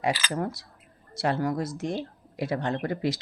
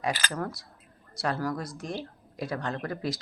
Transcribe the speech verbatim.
এক চামচ চাল মগজ দিয়ে এটা ভালো করে পেস্ট